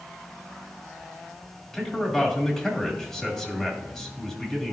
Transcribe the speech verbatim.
"Take her about in the carriage," said Sir Magnus, who was beginning